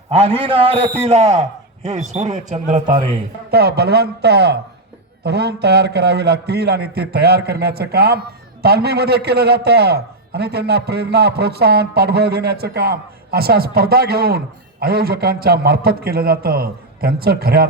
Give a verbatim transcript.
आणि आरतीला हे सूर्य चंद्र तारे बलवंत तरुण तयार करावे लागतील आणि ते तयार करण्याचं काम तालमीमध्ये केलं जातं आणि त्यांना प्रेरणा प्रोत्साहन पाठबळ देण्याचं काम अशा स्पर्धा घेऊन आयोजकांच्या मार्फत केलं जातं. त्यांचं खऱ्या